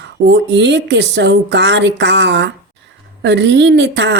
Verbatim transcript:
वो एक साहूकार का ऋण था